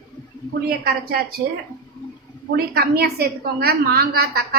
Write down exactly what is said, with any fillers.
புளியை கரைச்சாச்சு. புளி கம்மியாக சேர்த்துக்கோங்க. மாங்காய் தக்காளி